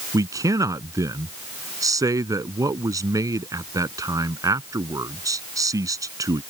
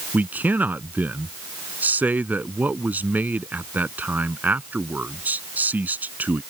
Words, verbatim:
We cannot, then, say that what was made at that time afterwards ceased to